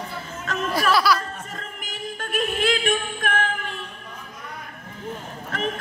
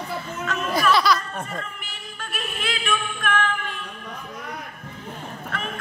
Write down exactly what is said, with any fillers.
Engkau cermin bagi hidup kami.